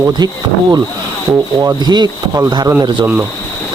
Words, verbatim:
অধিক ফুল ও অধিক ফল ধারণের জন্য।